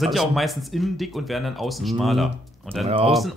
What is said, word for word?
Sind ja auch meistens innen dick und werden dann außen schmaler. Und dann ja. außen